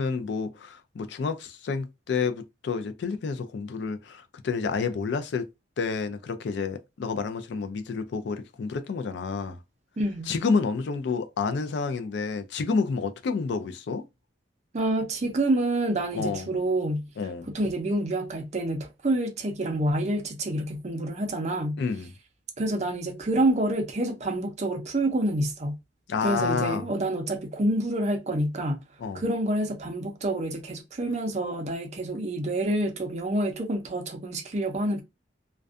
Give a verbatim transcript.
저는 뭐 뭐 중학생 때부터 이제 필리핀에서 공부를 그때는 이제 아예 몰랐을 때는 그렇게 이제 너가 말한 것처럼 뭐 미드를 보고 이렇게 공부를 했던 거잖아. 음. 지금은 어느 정도 아는 상황인데 지금은 그럼 어떻게 공부하고 있어? 아, 지금은 나는 이제 어, 주로 어, 보통 이제 미국 유학 갈 때는 토플 책이랑 뭐 아이엘츠 책 이렇게 공부를 하잖아. 음. 그래서 나는 이제 그런 거를 계속 반복적으로 풀고는 있어. 그래서 이제 아, 어, 난 어차피 공부를 할 거니까 어, 그런 걸 해서 반복적으로 이제 계속 풀면서 나의 계속 이 뇌를 좀 영어에 조금 더 적응시키려고 하는